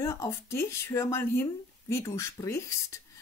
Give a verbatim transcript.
Hör auf dich, hör mal hin, wie du sprichst.